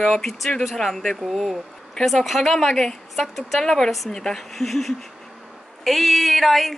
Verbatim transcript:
빗질도 잘 안 되고 그래서 과감하게 싹둑 잘라버렸습니다. A라인